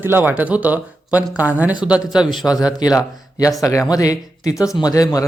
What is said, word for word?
तिला वाटत होतं, पण कान्हाने सुद्धा तिचा विश्वासघात केला. या सगळ्यामध्ये तिचंच मध्ये मरण